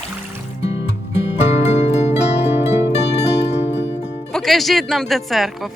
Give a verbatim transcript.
Покажіть нам, де церква.